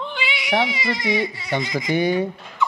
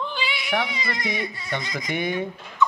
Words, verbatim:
संस्कृति संस्कृति